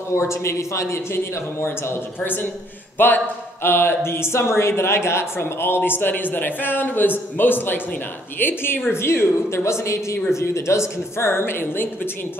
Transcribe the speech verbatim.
or to maybe find the opinion of a more intelligent person. But uh, the summary that I got from all these studies that I found was most likely not. The A P A review, there was an A P A review that does confirm a link between